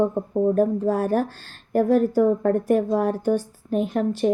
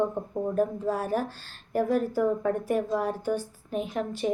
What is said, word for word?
పోవడం ద్వారా ఎవరితో పడితే వారితో స్నేహం చే